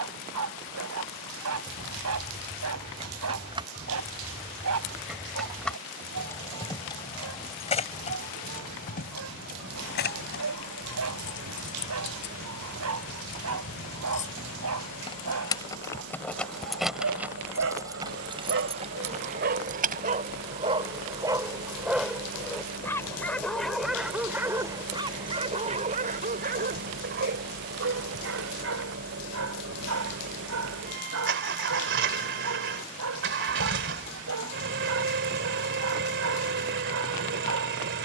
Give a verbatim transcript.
(no speech)